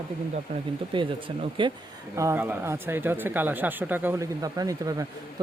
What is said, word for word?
সাথে কিন্তু আপনারা কিন্তু পেয়ে যাচ্ছেন। ওকে, আচ্ছা এটা হচ্ছে কালার, সাতশো টাকা হলে কিন্তু আপনারা নিতে পারবেন।